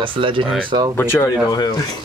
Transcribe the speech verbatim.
That's the legend right. himself. But you already know him.